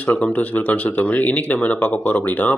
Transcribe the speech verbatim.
Welcome to civil concept Tamil. இன்னைக்கு நம்ம என்ன பார்க்க போறோம் அப்படின்னா